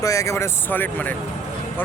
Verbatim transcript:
একেবারে সলিড মানের।